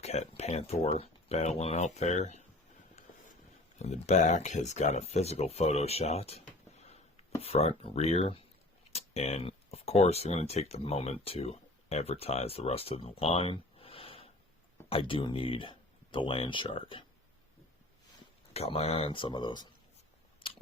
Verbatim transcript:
Cat Panther battling out there. And the back has got a physical photo shot, front, rear, and of course I'm going to take the moment to advertise the rest of the line. I do need the Land Shark. Got my eye on some of those.